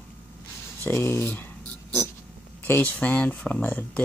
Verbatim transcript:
It's a case fan from a